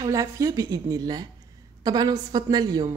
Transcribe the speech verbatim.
حول عافية بإذن الله. طبعا وصفتنا اليوم